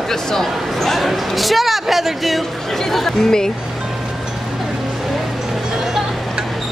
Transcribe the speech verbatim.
Just salt. Shut up, Heather Duke. Me.